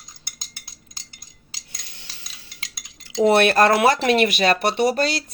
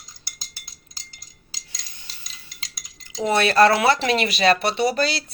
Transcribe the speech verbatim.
Ой, аромат мені вже подобається.